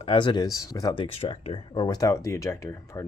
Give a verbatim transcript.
as it is without the extractor, or without the ejector, pardon.